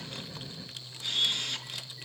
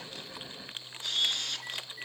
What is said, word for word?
(no speech)